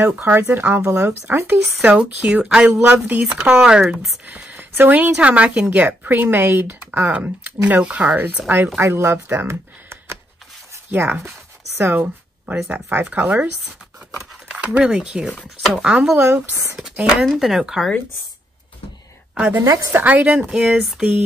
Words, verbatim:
Note cards and envelopes. Aren't these so cute? I love these cards. So anytime I can get pre-made um, note cards, I, I love them. Yeah. So what is that? Five colors. Really cute. So envelopes and the note cards. Uh, the next item is the